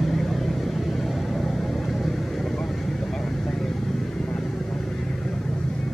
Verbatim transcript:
(no speech)